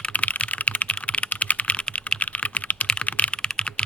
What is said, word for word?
(no speech)